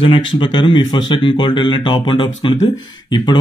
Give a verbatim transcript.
Next ప్రకారం ఈ first second quality top and tops ಕಾಣುತ್ತೆ. ఇప్పుడు